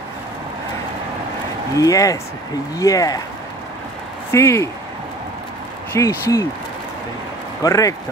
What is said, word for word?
Yes, yeah. Sí, sí, sí. Correcto.